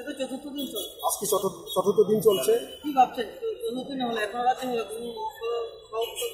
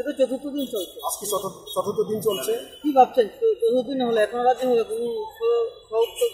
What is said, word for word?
চতুর্থ দিন চলছে, আজকে চতুর্থ দিন চলছে। কি ভাবছেন চতুর্থ দিন হলো এখন রাজ্য হলো